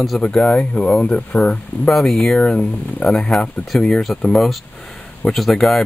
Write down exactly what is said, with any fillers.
of a guy who owned it for about a year and, and a half to two years at the most, which is the guy